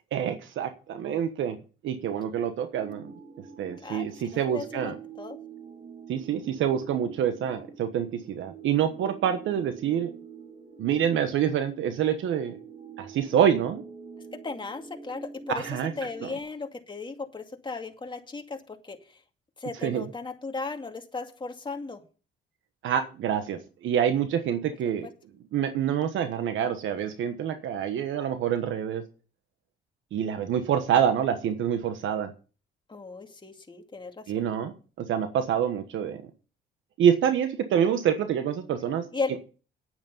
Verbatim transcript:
Exactamente. Y qué bueno que lo tocas, ¿no? Este, sí Ay, sí sí, se no, decimos busca todos. sí, sí, sí se busca mucho esa esa autenticidad. Y no por parte de decir: "Mírenme, soy diferente", es el hecho de: "Así soy", ¿no? Es que te nace, claro, y por eso Ajá, se te ve exacto. bien, lo que te digo, por eso te va bien con las chicas, porque se te Sí. nota natural, no lo estás forzando. Ah, gracias. Y hay mucha gente Por que supuesto. me no me vas a dejar negar, o sea, ves gente en la calle, a lo mejor en redes, y la ves muy forzada, ¿no? La sientes muy forzada. Uy, sí, sí, tienes Sí, razón. ¿no? O sea, me ha pasado mucho de y está bien, fíjate, a mí me gustaría platicar con esas personas Y el que